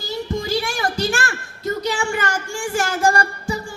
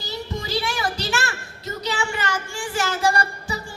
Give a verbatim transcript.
नींद पूरी नहीं होती ना, क्योंकि हम रात में ज्यादा वक्त तक